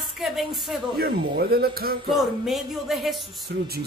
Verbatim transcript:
que vencedor. You're more than a conqueror. Por medio de Jesús. Through Jesus.